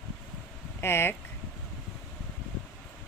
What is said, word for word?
এক